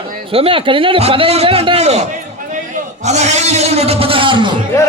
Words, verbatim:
స్వామి అక్కడ పదహైదు వేలు అంటున్నాడు. పదహైదు వేలు నూట పదహారు